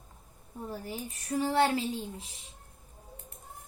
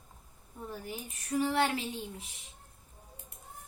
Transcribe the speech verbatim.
O da değil. Şunu vermeliymiş.